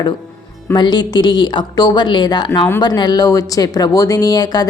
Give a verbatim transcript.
మళ్ళీ తిరిగి అక్టోబర్ లేదా నవంబర్ నెలలో వచ్చే ప్రబోధిని ఏకాదశి